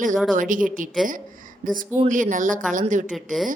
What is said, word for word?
இதோட வடிகட்டிட்டு இந்த ஸ்பூன்லேயே நல்லா கலந்து விட்டுட்டு